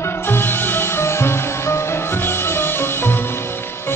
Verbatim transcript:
(no speech)